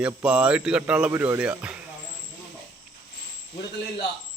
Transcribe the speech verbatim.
എപ്പായിട്ട് കെട്ടാനുള്ള പരിപാടിയാ.